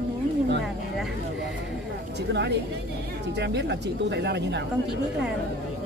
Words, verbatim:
Nhưng mà là chị cứ nói đi, chị cho em biết là chị tu tại gia là như nào. Con chỉ biết là